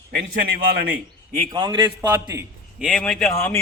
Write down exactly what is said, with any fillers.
pension ఇవ్వాలని ఈ Congress party ఏమైతే హామీ